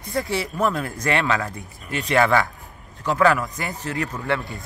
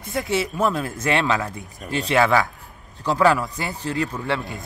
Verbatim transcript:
Tu sais que moi-même, j'ai un maladie. Je suis avare. Tu comprends, non? C'est un sérieux problème que j'ai.